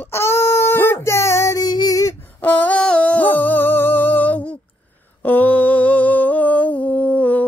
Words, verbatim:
Oh, Daddy. Oh, oh.